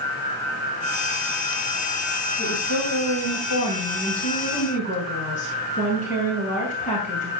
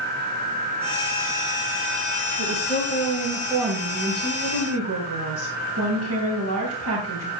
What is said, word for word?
It was still early in the forenoon when two little Negro girls, one carrying a large package